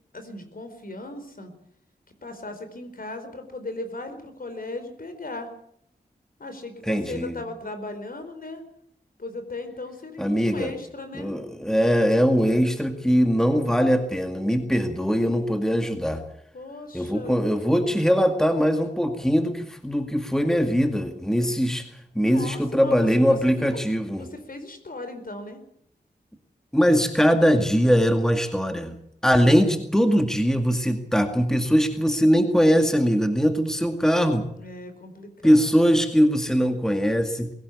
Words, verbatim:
assim, de confiança, que passasse aqui em casa para poder levar ele para o colégio e pegar. Achei que você ainda Entendi. estava trabalhando, né? Pois até então seria um Amiga, extra, né? é, é um extra que não vale a pena. Me perdoe eu não poder ajudar. Eu vou, Poxa, con- eu vou te relatar mais um pouquinho do que, do que foi minha vida nesses meses que eu nossa, não, trabalhei você, no você, aplicativo. você fez história então, né? Mas cada dia era uma história. Além de todo dia você estar com pessoas que você nem conhece, amiga, dentro do seu carro. É complicado. Pessoas que você não conhece.